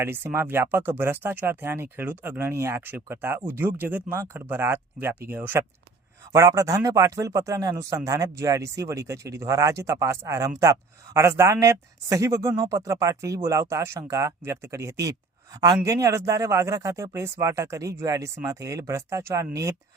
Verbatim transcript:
આરડીસીમાં વ્યાપક ભ્રષ્ટાચાર થયાની ખેડૂત અગ્રણીએ આક્ષેપ કરતા ઉદ્યોગ જગતમાં ખળભળાટ વ્યાપી ગયો છે। વડાપ્રધાનને પાઠવેલ પત્રને અનુસંધાને જીઆઈડીસી વડી કચેરી દ્વારા જ તપાસ આરંભતા અરજદારને સહી વગરનો પત્ર પાઠવી બોલાવતા શંકા વ્યક્ત કરી હતી। આ અંગેની અરજદારે વાગરા ખાતે પ્રેસ વાર્તા કરી જીઆઈડીસીમાં થયેલ ભ્રષ્ટાચારની